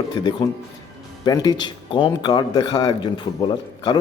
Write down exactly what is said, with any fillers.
দেখুন প্যান্টিচ কম কার্ড দেখা একজন ফুটবলার, কারণ